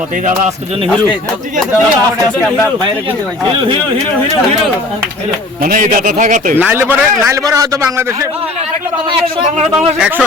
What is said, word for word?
দাদা আজকের জন্য হিরো মানে এই দাদা থাকাতে নাইলে পরে নাইলে পরে হয়তো বাংলাদেশে একশো